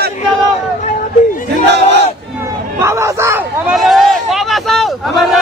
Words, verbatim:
जिंदाबाद बाबा साहब बाबा साहब